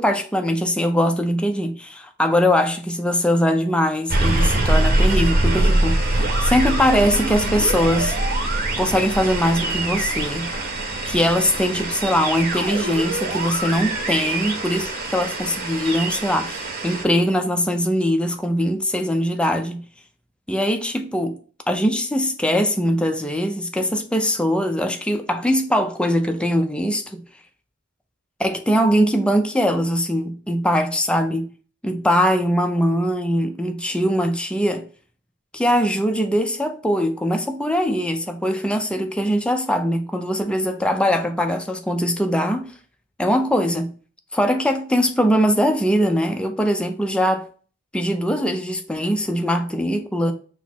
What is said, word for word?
Particularmente, assim, eu gosto do LinkedIn. Agora, eu acho que se você usar demais, ele se torna terrível, porque, tipo, sempre parece que as pessoas conseguem fazer mais do que você, que elas têm, tipo, sei lá, uma inteligência que você não tem, por isso que elas conseguiram, sei lá, um emprego nas Nações Unidas com vinte e seis anos de idade. E aí, tipo, a gente se esquece muitas vezes que essas pessoas, eu acho que a principal coisa que eu tenho visto é que tem alguém que banque elas, assim, em parte, sabe? Um pai, uma mãe, um tio, uma tia, que ajude desse apoio. Começa por aí, esse apoio financeiro que a gente já sabe, né? Quando você precisa trabalhar para pagar suas contas e estudar, é uma coisa. Fora que é- tem os problemas da vida, né? Eu, por exemplo, já pedi duas vezes dispensa de matrícula.